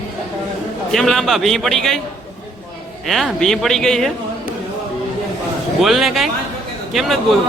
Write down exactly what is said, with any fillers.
કેમ લાંબા ભી પડી ગઈ હે ભી પડી ગઈ હે બોલ ને કઈ કેમ નથી બોલ